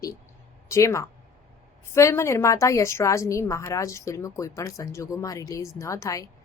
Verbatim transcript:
જેમાં ફિલ્મ નિર્માતા યશરાજની મહારાજ ફિલ્મ કોઈપણ સંજોગોમાં રિલીઝ ન થાય